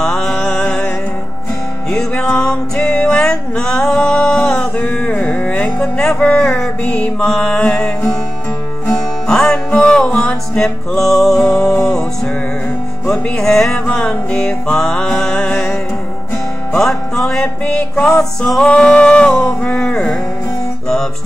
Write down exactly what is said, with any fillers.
You belong to another and could never be mine. I know one step closer would be heaven divine, but don't let me cross over. Love's